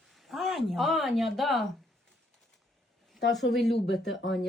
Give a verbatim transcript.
Аня. Аня, да. Та, що ви любите, Аня.